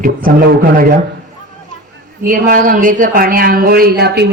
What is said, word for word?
चांगला उखाणा घ्या. निर्मळ गंगेचं पाणी आंघोळीला